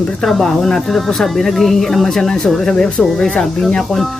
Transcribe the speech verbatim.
Siyempre trabaho natin, tapos sabi, naghihingi naman siya ng sorry. Sabi, sorry, sabi niya kung